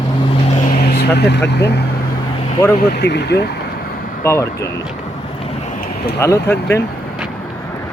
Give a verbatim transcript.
সাথে থাকবেন পরবর্তী ভিডিও পাওয়ার জন্য। তো ভালো থাকবেন।